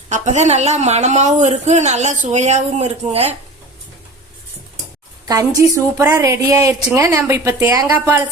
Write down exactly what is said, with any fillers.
அப்பதான் நல்லா மணமாவும் இருக்கு, நல்லா சுவையாவும் இருக்குங்க. கஞ்சி சூப்பரா ரெடி ஆயிடுச்சுங்க. நம்ம இப்ப தேங்காய் பால்